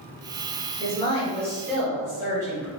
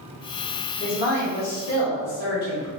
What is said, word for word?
His mind was still a surging